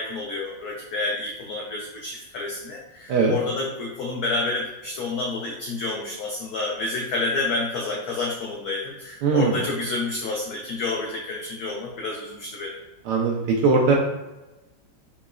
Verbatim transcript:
oluyor. Rakip eğer iyi kullanabiliyorsa bu çift kalesini. Evet. Orada da konum beraber bitmişti. Ondan dolayı ikinci olmuştum. Aslında Vezir Kale'de ben kazan, kazanç konumdaydım. Hmm. Orada çok üzülmüştüm aslında. İkinci olabilecekken üçüncü olmak biraz üzmüştü beni. Anladım. Peki orada